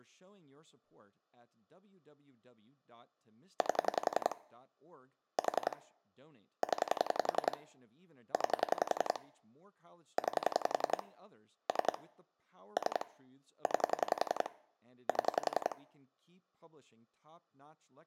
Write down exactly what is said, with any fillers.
showing your support at w w w dot thomistic institute dot org slash donate. Your donation of even a dollar helps us reach more college students and many others with the powerful truths of the faith, and it ensures that we can keep publishing top-notch lectures